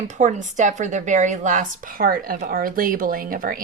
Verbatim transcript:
important step for the very last part of our labeling of our